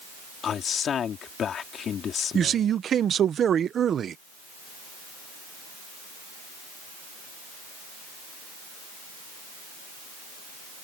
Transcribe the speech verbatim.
I sank back in dismay. You see, you came so very early.